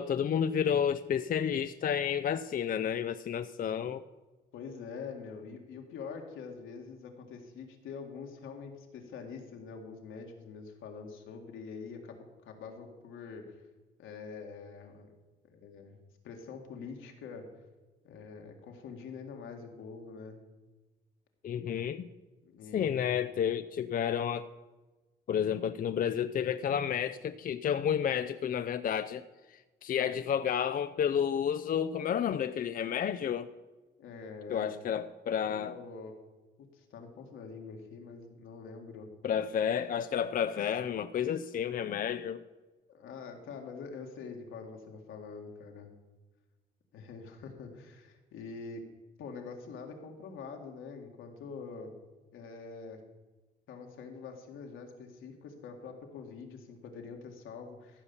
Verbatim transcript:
Todo mundo virou especialista em vacina, né? Em vacinação. Pois é, meu. E, e o pior é que às vezes acontecia de ter alguns realmente especialistas, né? Alguns médicos mesmo falando sobre, e aí acaba, acabava por é, é, expressão política é, confundindo ainda mais o povo, né? Uhum. Sim, E né? Te- Tiveram, a- por exemplo, aqui no Brasil teve aquela médica que, tinha alguns médicos, na verdade, que advogavam pelo uso, como era o nome daquele remédio? Eu acho que é, era para o, putz, tá na ponta da língua aqui, mas não lembro. para ver, acho que era para verme, uma coisa assim, o remédio. Ah, tá, mas eu, eu sei de qual você tá falando, cara. E, pô, negócio nada comprovado, né? Enquanto estavam saindo vacinas já específicas para a própria Covid, assim, poderiam ter salvo.